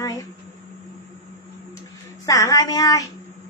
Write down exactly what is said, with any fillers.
xả hai mươi hai.